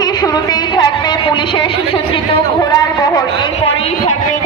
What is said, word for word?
শুরুতেই থাকবে পুলিশের সুসজ্জিত ঘোড়ার বহর, এরপরেই থাকবে